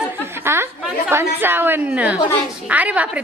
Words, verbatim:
पंचावन्न. अरे बापरे